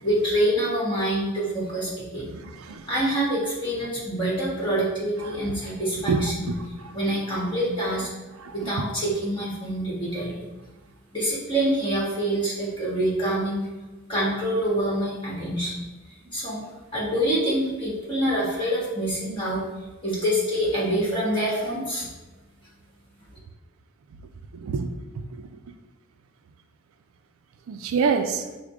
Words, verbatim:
we train our mind to focus again. I have experienced better productivity and satisfaction when I complete tasks without checking my phone repeatedly. Discipline here feels like reclaiming control over my attention. So, uh, do you think people are afraid of missing out if they stay away from their phones? Yes,